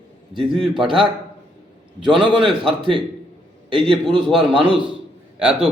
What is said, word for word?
JCB পাঠাক, জনগণের স্বার্থে এই যে পুরসভার মানুষ এত